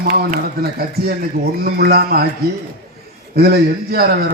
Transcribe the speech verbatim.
நடத்தின கட்சியை இன்னைக்கு ஒண்ணும் இல்லாம ஆக்கி இதுல எம்ஜிஆர்